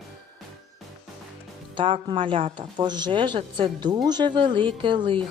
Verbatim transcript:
Так, малята, пожежа – це дуже велике лихо.